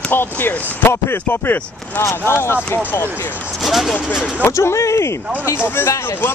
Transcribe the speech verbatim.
Paul Pierce. Paul Pierce. Paul Pierce. Nah, no, no, that's not Paul Pierce. Paul Pierce. What you mean? He's fat.